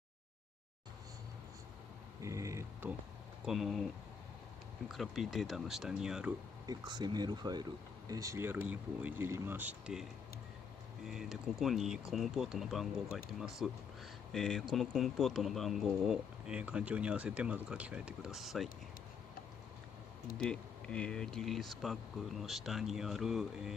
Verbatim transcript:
えっとこのクラッピーデータの下にある エックスエムエル ファイルシリアルインフォをいじりまして、えー、でここにコムポートの番号を書いてます。えー、このコムポートの番号を、えー、環境に合わせてまず書き換えてください。で、えー、リリースパックの下にある、えー